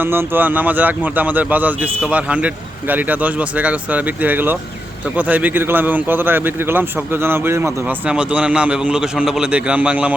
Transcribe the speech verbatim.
তো নামাজের আগ মুহূর্তে আমাদের বাজাজ ডিসকভার হান্ড্রেড গাড়িটা দশ বছরের কাগজ করে বিক্রি হয়ে গেল। তো কোথায় বিক্রি করলাম এবং কত টাকা বিক্রি করলাম সব কিছু জানাবো ভিডিওর মাধ্যমে। ফার্স্টে আমার দোকানের নাম এবং লোকেশনটা বলে দিই, গ্রাম বাংলা।